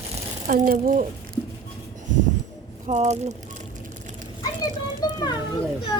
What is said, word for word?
Anne bu pahalı. Anne dondurma aldım.